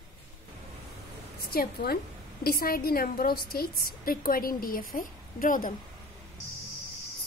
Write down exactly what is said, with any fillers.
Step one. Decide the number of states required in D F A. Draw them.